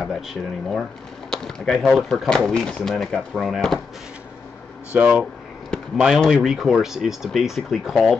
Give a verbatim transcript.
have that shit anymore. Like, I held it for a couple of weeks and then it got thrown out. So my only recourse is to basically call